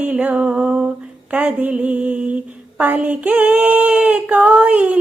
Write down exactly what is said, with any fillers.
కదిలి పలికే కోయిల